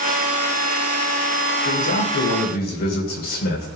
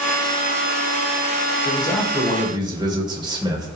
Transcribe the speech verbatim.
It was after one of these visits of Smith